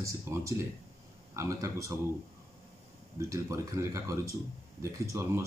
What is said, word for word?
से पहुँचले आम ताकू सब डिटेल परीक्षा निरीक्षा करूँ देखीचु ऑलमोस्ट